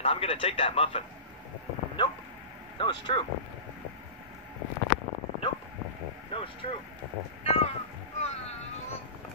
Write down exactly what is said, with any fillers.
And I'm gonna take that muffin. Nope. No, it's true. Nope. No, it's true. No.